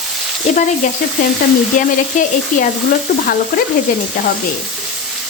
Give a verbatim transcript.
এবারে গ্যাসের ফ্লেমটা মিডিয়ামে রেখে এই পেঁয়াজগুলো একটু ভালো করে ভেজে নিতে হবে।